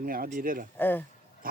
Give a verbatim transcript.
แม่เอาดีได้เหรอเออ